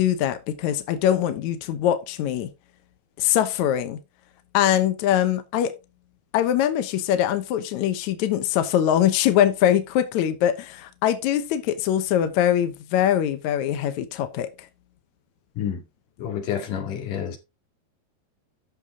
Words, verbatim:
do that because I don't want you to watch me suffering. And um, I, I remember she said it, unfortunately, she didn't suffer long and she went very quickly, but I do think it's also a very, very, very heavy topic. Mm. Oh, it definitely is.